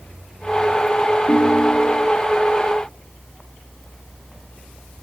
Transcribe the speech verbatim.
(no speech)